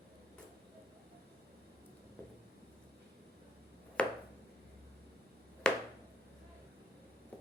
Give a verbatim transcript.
(no speech)